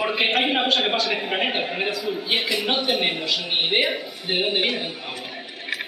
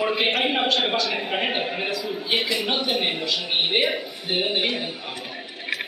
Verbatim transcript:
Porque hay una cosa que pasa en este planeta, el planeta azul, y es que no tenemos ni idea de dónde viene el agua.